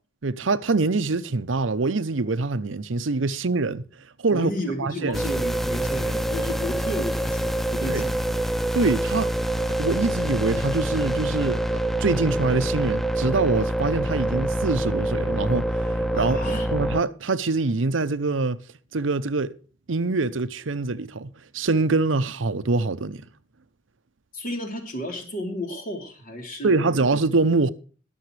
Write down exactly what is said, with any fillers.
对他，他年纪其实挺大了，我一直以为他很年轻，是一个新人。后来我才我也以为发现，估计网上的那些人估计不对我不对对他，我一直以为他就是就是最近出来的新人，直到我发现他已经四十多岁了。然后，然后后来他他其实已经在这个这个这个音乐这个圈子里头深耕了好多好多年了。所以呢，他主要是做幕后还是对，他主要是做幕后。